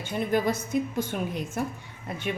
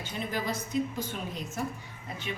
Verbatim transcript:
आणि व्यवस्थित पुसून घ्यायचं. अजिबात